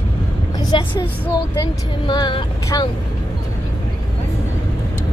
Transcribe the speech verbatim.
Because this is logged into my account.